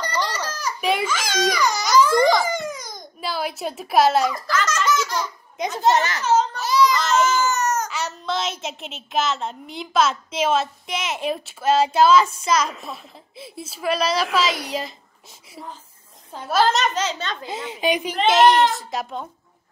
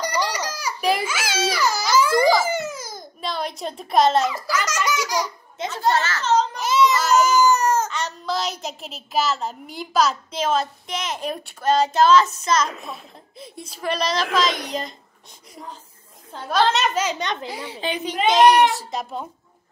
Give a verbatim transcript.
A bola? Perdi. É sua? Não, deixa eu tocar lá. Ah, tá, que bom. Deixa eu falar. Aí, a mãe daquele cara me bateu até eu até eu assar a bola. Isso foi lá na Bahia. Nossa, agora é minha vez, minha vez, minha vez. Eu inventei isso, tá bom?